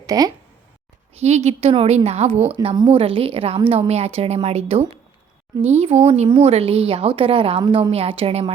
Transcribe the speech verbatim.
ಹೀಗಿತ್ತು ನೋಡಿ ನಾವು ನಮ್ಮೂರಲ್ಲಿ ರಾಮನವಮಿ ಆಚರಣೆ ಮಾಡಿದ್ದು. ನೀವು ನಿಮ್ಮೂರಲ್ಲಿ ಯಾವ ಥರ ರಾಮನವಮಿ ಆಚರಣೆ